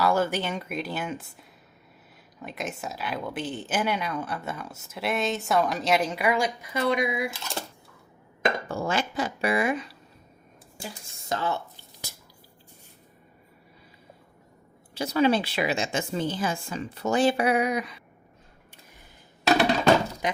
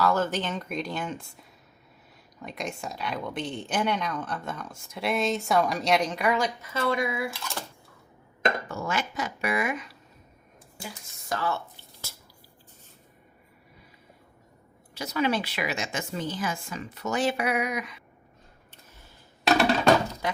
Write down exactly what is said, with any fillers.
all of the ingredients. Like I said, I will be in and out of the house today. So I'm adding garlic powder, black pepper, salt. Just want to make sure that this meat has some flavor.